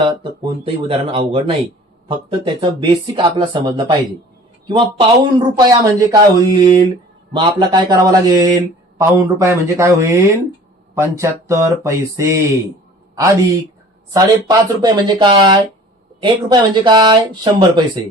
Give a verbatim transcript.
तर कोणतंही उदाहरण अवघड नाही, फक्त त्याचं बेसिक आपला समजलं पाहिजे. किंवा पाऊण रुपया म्हणजे काय होईल, मग आपला काय करावं लागेल, पाऊण रुपया म्हणजे काय होईल, पंच्याहत्तर पैसे, अधिक साडेपाच रुपये म्हणजे काय, एक रुपया म्हणजे काय, शंभर पैसे.